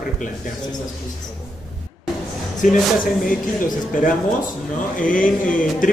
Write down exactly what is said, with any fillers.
replantearse esas cosas. Cineastas M X, los esperamos, ¿no? En eh,